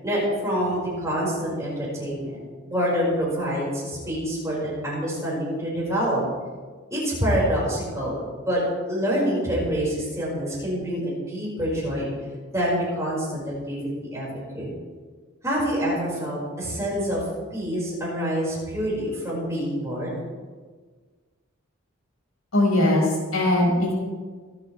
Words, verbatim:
not from the constant entertainment. Boredom provides space for that understanding to develop. It's paradoxical, but learning to embrace stillness can bring a deeper joy than the constant activity ever could. Have you ever felt a sense of peace arise purely from being bored? Oh, yes. And it